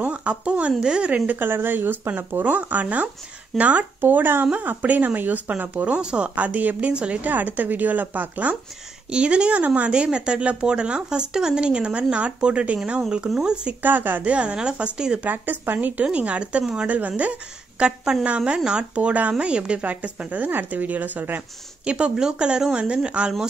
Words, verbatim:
அப்போ வந்து ரெண்டு கலர் தான் யூஸ் பண்ண போறோம். ஆனா நாட் போடாம அப்படியே நம்ம யூஸ் பண்ண போறோம். சோ அது எப்படின்னு சொல்லிட்டு அடுத்த வீடியோல பார்க்கலாம். இதுலயும் நம்ம அதே மெத்தட்ல போடலாம். ஃபர்ஸ்ட் வந்து நீங்க இந்த மாதிரி நாட் போட்டுட்டீங்கன்னா உங்களுக்கு நூல் சிக்காகாது. அதனால ஃபர்ஸ்ட் இது பிராக்டிஸ் பண்ணிட்டு நீங்க அடுத்த மாடல் வந்து கட் பண்ணாம நாட் போடாம எப்படி பிராக்டிஸ் பண்றதுன்னு அடுத்த வீடியோல சொல்றேன். இப்போ ப்ளூ கலரும் வந்து ஆல்மோஸ்ட்